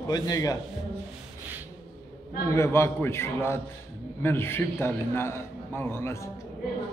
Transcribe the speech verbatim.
Kod njega Uve Vaković, mene šiptari na, malo nas